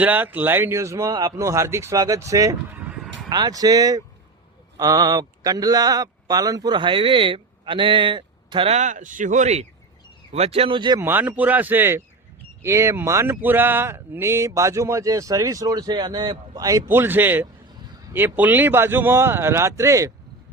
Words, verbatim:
Gujarat live ન્યૂઝમાં આપનું હાર્દિક સ્વાગત છે। આ છે કંડલા પાલનપુર હાઈવે અને થરા શિહોરી વચ્ચેનું જે માનપુરા છે એ માનપુરાની બાજુમાં જે સર્વિસ રોડ છે અને અહીં પુલ છે એ પુલની બાજુમાં રાત્રે